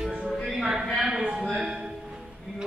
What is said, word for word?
As we're getting our candles lit,